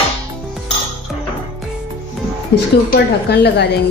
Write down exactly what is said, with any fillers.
इसके ऊपर ढक्कन लगा देंगे।